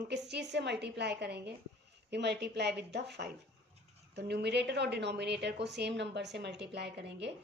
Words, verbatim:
किस चीज़ से मल्टीप्लाई करेंगे, we multiply with the five. तो न्यूमरेटर और डिनोमिनेटर को सेम नंबर से मल्टीप्लाई करेंगे